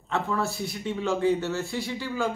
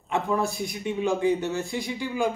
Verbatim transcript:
आपण CCTV लगेदेवे CCTV